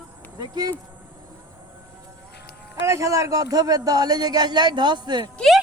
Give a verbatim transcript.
দেখি আরে শালার গদ্ধবের দলে যে গ্যাস লাইট ধরছে কি